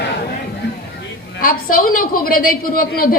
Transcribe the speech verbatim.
આપ સૌનો ખૂબ હૃદયપૂર્વકનો